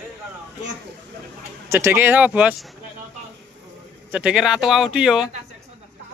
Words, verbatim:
Cedeke sapa, Bos? Cedeke Ratu Audio.